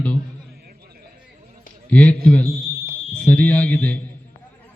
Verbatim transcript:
A twelve ಸರಿಯಾಗಿದೆ.